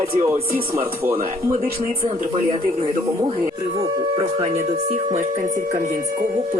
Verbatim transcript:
Радіосі смартфона. Медичний центр паліативної допомоги. Тривогу. Прохання до всіх мешканців Кам'янського